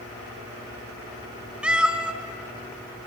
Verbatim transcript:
(no speech)